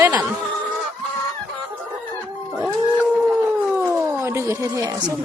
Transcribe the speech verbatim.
นั่นโอ้ดื้อแท้ๆส้ม